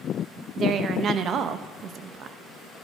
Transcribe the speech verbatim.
There are none at all.